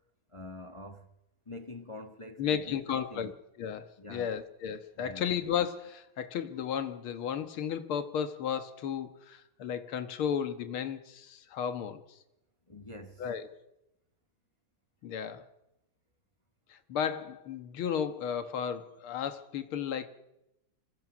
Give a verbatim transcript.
uh, of making cornflakes and Making everything. cornflakes. Yes, Yeah, yes, yes. yeah, Actually, it was actually the one the one single purpose was to uh, like control the men's hormones. yes, Right. Yeah. But you know, uh, for us people like